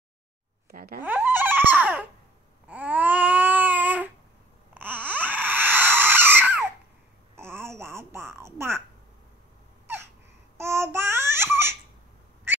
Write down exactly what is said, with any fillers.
Dada?